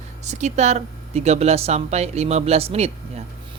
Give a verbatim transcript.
sekitar tiga belas sampai lima belas menit ya.